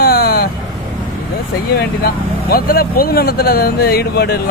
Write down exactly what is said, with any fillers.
செய்ய வேண்டிதான். முதல்ல பொது நலத்துல அதை வந்து ஈடுபாடு